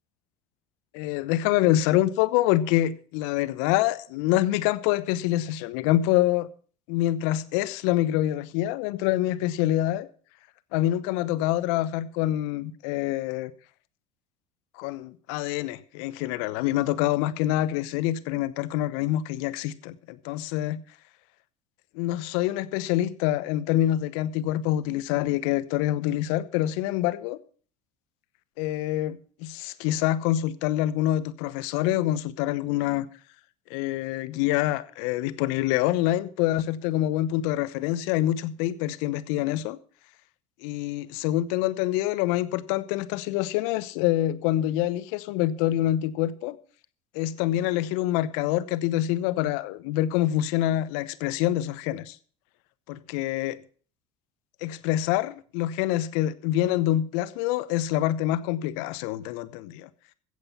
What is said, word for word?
Eh, déjame pensar un poco porque la verdad no es mi campo de especialización. Mi campo, mientras es la microbiología dentro de mis especialidades, a mí nunca me ha tocado trabajar con, eh, con A D N en general. A mí me ha tocado más que nada crecer y experimentar con organismos que ya existen. Entonces, no soy un especialista en términos de qué anticuerpos utilizar y de qué vectores utilizar, pero sin embargo, eh, s- quizás consultarle a alguno de tus profesores o consultar alguna eh, guía eh, disponible online puede hacerte como buen punto de referencia. Hay muchos papers que investigan eso. Y según tengo entendido, lo más importante en estas situaciones, eh, cuando ya eliges un vector y un anticuerpo, es también elegir un marcador que a ti te sirva para ver cómo funciona la expresión de esos genes. Porque expresar los genes que vienen de un plásmido es la parte más complicada, según tengo entendido.